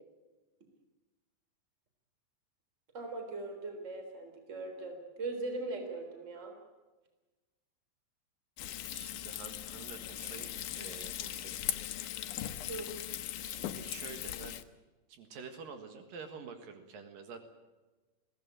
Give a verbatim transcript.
Ama gördüm beyefendi, gördüm. Gözlerimle gördüm ya. İşte hanımefendi sayın e, şöyle ben şimdi telefon alacağım. Telefon bakıyorum kendime zaten.